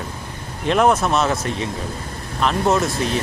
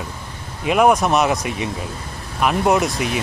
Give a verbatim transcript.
இலவசமாக செய்யுங்கள், அன்போடு செய்யுங்கள்.